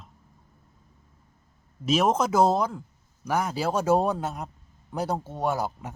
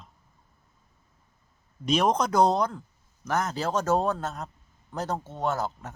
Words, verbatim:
เดี๋ยวก็โดนนะเดี๋ยวก็โดนนะครับไม่ต้องกลัวหรอกนะ